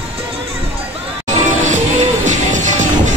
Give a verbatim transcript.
(no speech)